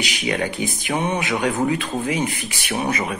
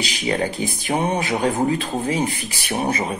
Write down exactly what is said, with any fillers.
réfléchi à la question, j'aurais voulu trouver une fiction, j'aurais